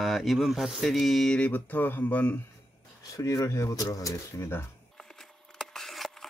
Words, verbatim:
아, 이번 배터리부터 한번 수리를 해 보도록 하겠습니다.